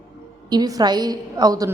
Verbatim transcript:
ఇవి ఫ్రై అవుతున్నాయి.